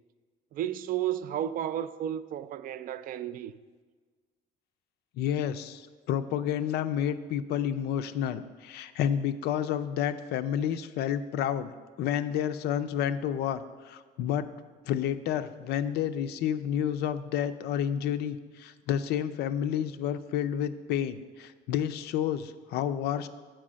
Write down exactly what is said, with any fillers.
which shows how powerful propaganda can be. Yes, propaganda made people emotional, and because of that, families felt proud when their sons went to war. But later, when they received news of death or injury, the same families were filled with pain. This shows how war